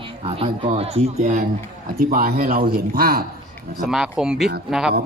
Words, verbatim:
ท่านก็ชี้แจงอธิบายให้เราเห็นภาพสมาคมบิ๊กนะครับ